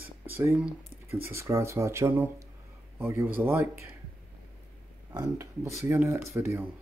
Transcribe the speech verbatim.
seen, you can subscribe to our channel or give us a like, and we'll see you in the next video.